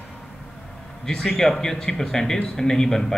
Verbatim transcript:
जिससे कि आपकी अच्छी परसेंटेज नहीं बन पाए।